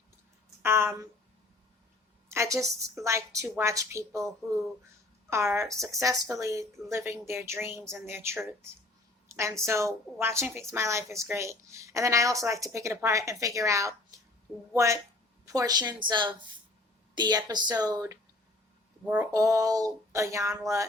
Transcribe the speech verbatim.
Um, I just like to watch people who are successfully living their dreams and their truth. And so watching Fix My Life is great. And then I also like to pick it apart and figure out what portions of the episode were all Iyanla